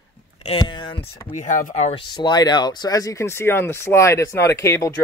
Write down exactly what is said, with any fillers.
And we have our slide out. So as you can see on the slide, it's not a cable driven